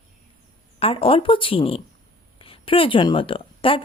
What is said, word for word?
আর অল্প চিনি প্রয়োজন মতো। তার